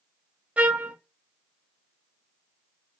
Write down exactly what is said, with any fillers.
(no speech)